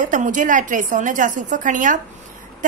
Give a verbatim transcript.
त मुंहिंजे लाइ टे सौ उन जा सूफ़ खणी आ।